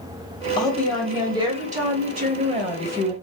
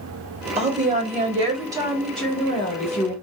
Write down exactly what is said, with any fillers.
I'll be on hand every time you turn around if you